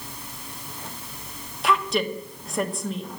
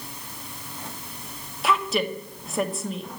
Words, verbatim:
"Captain," said Smee,